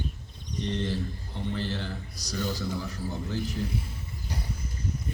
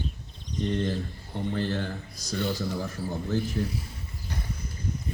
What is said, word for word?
і омиє сльози на вашому обличчі.